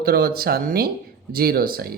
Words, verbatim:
తర్వాత అన్నీ జీరోస్ అయ్యాయి.